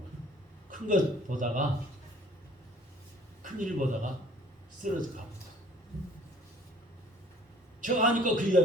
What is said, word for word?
큰 것 보다가 큰 일 보다가 쓰러져 갑니다. 저 하니까 그 이야기